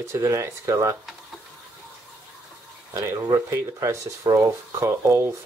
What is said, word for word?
to the next colour, and it will repeat the process for all all